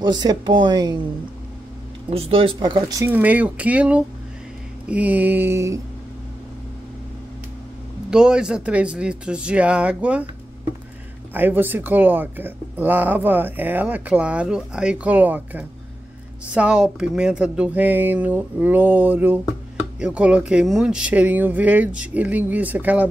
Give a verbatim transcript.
Você põe os dois pacotinhos, meio quilo e dois a três litros de água. Aí você coloca, lava ela, claro, aí coloca sal, pimenta do reino, louro. Eu coloquei muito cheirinho verde e linguiça calabresa.